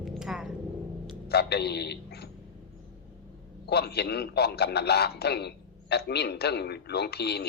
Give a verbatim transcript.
ค่ะก็ได้ความเห็นพ้องกันนั่นล่ะทั้งแอดมินทั้งหลวงพี่